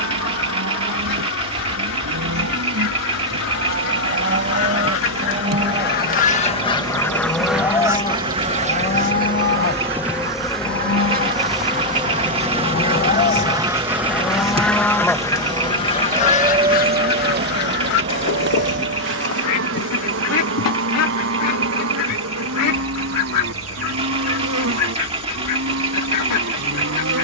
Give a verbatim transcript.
(no speech)